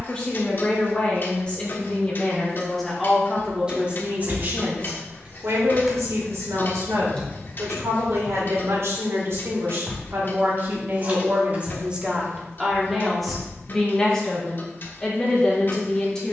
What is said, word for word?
proceed in a greater way in this inconvenient manner than was at all comfortable to his knees and shins, Waverley perceived the smell of smoke, which probably had been much sooner distinguished by the more acute nasal organs of his guide. Iron nails, being next opened, admitted them into the interior.